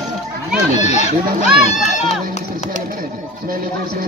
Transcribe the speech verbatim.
Beda banget, sebagai spesial banget, sebagai